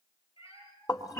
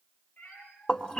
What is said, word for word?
(no speech)